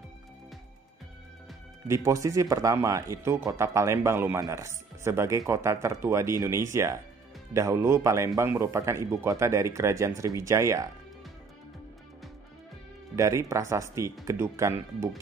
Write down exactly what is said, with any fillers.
Di posisi pertama itu kota Palembang Lumaners, sebagai kota tertua di Indonesia. Dahulu Palembang merupakan ibu kota dari Kerajaan Sriwijaya. Dari prasasti Kedukan Bukit